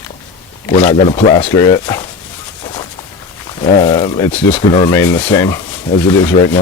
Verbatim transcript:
we're not going to plaster it. Um, it's just going to remain the same as it is right now.